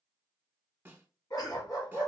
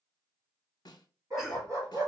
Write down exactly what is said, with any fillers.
(no speech)